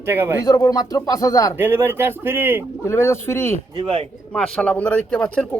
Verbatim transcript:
টাকা ভাই, দুই জোড়া পড়বে মাত্র পাঁচ হাজার। Delivery charge free, delivery charge free. জি ভাই, মাশাআল্লাহ বন্ধুরা দেখতে পাচ্ছেন